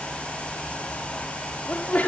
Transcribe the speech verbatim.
(no speech)